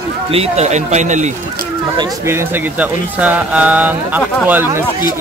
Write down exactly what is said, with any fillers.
later and finally, maka-experience na kita unsa ang actual na ski